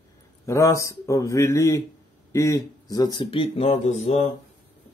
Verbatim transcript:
Раз обвели и зацепить надо за